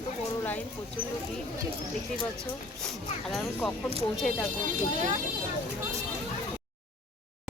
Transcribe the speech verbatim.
এত বড় লাইন, প্রচণ্ড ভিড় দেখতেই পাচ্ছ। আর আমি কখন পৌঁছে থাকবো দেখতে।